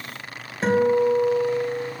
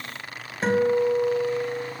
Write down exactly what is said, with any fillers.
(no speech)